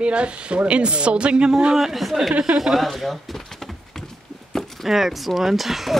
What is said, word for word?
Insulting him a lot. Excellent.